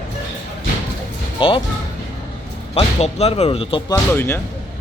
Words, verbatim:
Hop. Bak toplar var orada. Toplarla oyna.